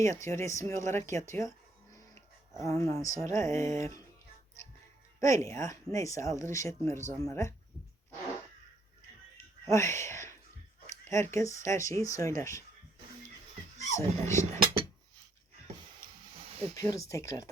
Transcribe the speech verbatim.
yatıyor, resmi olarak yatıyor. Ondan sonra e, böyle ya. Neyse, aldırış etmiyoruz onlara. Ay, herkes her şeyi söyler. Söyler işte. Öpüyoruz tekrardan.